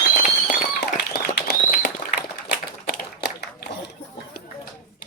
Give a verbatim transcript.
(no speech)